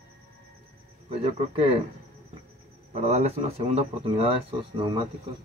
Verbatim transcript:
pues yo creo que para darles una segunda oportunidad a estos neumáticos,